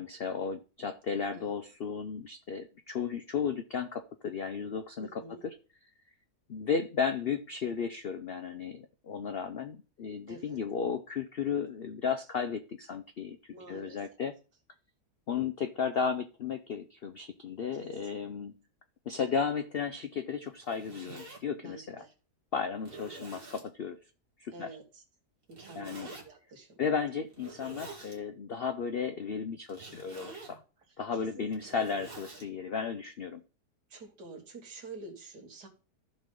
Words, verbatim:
Mesela o caddelerde Hıı. olsun, işte, çoğu çoğu dükkân kapatır, yani yüzde Hı doksanı hı. kapatır ve ben büyük bir şehirde yaşıyorum, yani, hani, ona rağmen. Eee, dediğin gibi Evet. o kültürü, eee, biraz kaybettik sanki Türkiye'de özellikle. Maalesef. Onu tekrar devam ettirmek gerekiyor bir şekilde. Emm, Kesinlikle. mesela devam ettiren şirketlere çok saygı duyuyorum. Diyor ki Ben mesela, de. "Bayramın çalışılmaz, kapatıyoruz." Süper. Evet. Yani Mükemmel bir yaklaşım. ve bence insanlar, eee, daha böyle verimli çalışır öyle olursa. Daha böyle Kesinlikle. benimserler çalıştığı yeri. Ben öyle düşünüyorum. Çok doğru. Çünkü şöyle düşün, sen